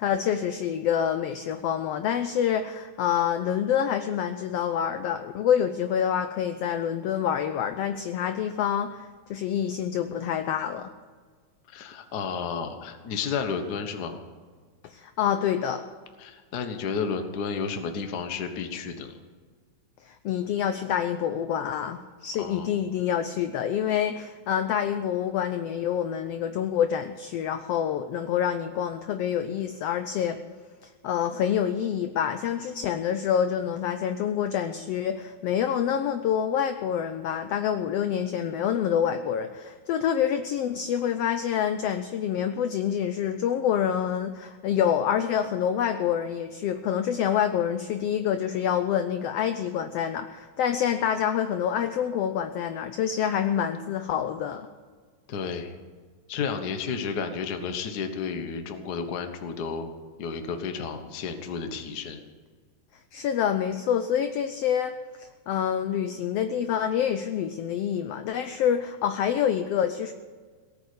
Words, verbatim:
它确实是一个美食荒漠，但是呃，伦敦还是蛮值得玩的。如果有机会的话，可以在伦敦玩一玩，但其他地方就是意义性就不太大了。啊，你是在伦敦是吗？啊，对的，那你觉得伦敦有什么地方是必去的呢？你一定要去大英博物馆啊，是一定一定要去的，因为嗯、呃大英博物馆里面有我们那个中国展区，然后能够让你逛得特别有意思，而且呃很有意义吧。像之前的时候就能发现中国展区没有那么多外国人吧，大概五六年前没有那么多外国人，就特别是近期会发现展区里面不仅仅是中国人有，而且很多外国人也去。可能之前外国人去第一个就是要问那个埃及馆在哪儿，但现在大家会很多爱中国馆在哪儿，就其实还是蛮自豪的。对，这两年确实感觉整个世界对于中国的关注都有一个非常显著的提升。是的，没错，所以这些，嗯、旅行的地方，这也是旅行的意义嘛。但是哦，还有一个，其实